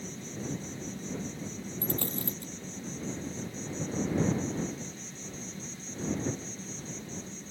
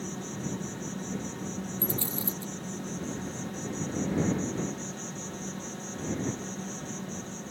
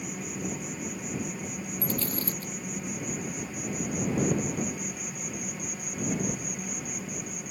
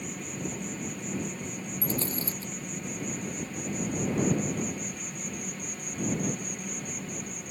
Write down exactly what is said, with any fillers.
(no speech)